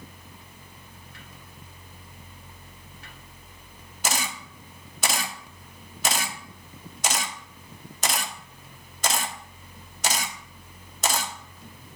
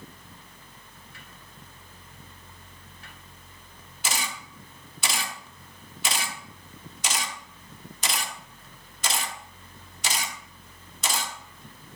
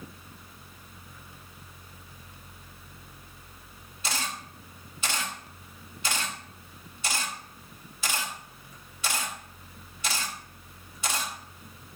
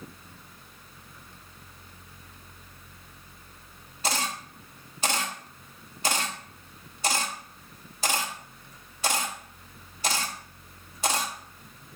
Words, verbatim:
(no speech)